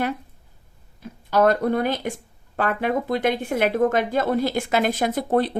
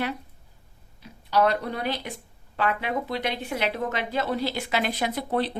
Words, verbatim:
हैं और उन्होंने इस पार्टनर को पूरी तरीके से लेट गो कर दिया। उन्हें इस कनेक्शन से कोई